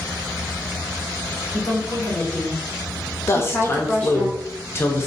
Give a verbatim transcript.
You don't put anything. Dust on the flue till the